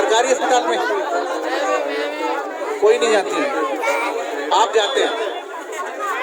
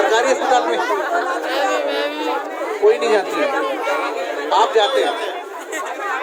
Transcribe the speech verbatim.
सरकारी अस्पताल में कोई नहीं जाती है, आप जाते हैं।